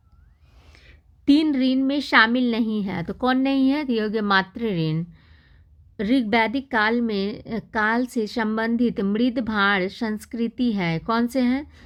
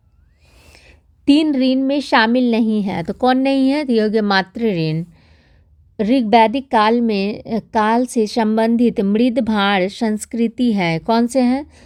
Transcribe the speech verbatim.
तीन ऋण में शामिल नहीं है, तो कौन नहीं है? तो ये हो गया मातृ ऋण। ऋग्वैदिक काल में काल से संबंधित मृद भांड संस्कृति है, कौन से हैं?